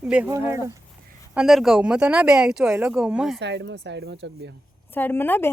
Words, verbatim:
બેહો હેડો અંદર ઘઉંમાં તો ના બે ચોયલો ઘઉંમાં સાઈડમાં સાઈડમાં ચોક બેહો સાઈડમાં ના બે